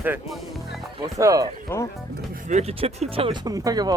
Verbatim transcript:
네. 뭐야? 어? 너 왜 이렇게 채팅창을 존나게 봐?